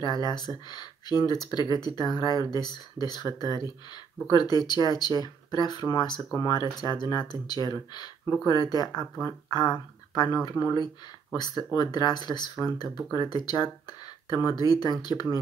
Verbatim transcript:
aleasă, fiindu-ți pregătită în raiul des desfătării. Bucură-te de ceea ce prea frumoasă comoară ți-a adunat în cerul. Bucură-te a, a panormului o, o draslă sfântă. Bucură-te cea tămăduită în chip minunat.